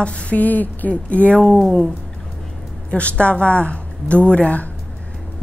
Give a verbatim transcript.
Fique, eu, eu estava dura.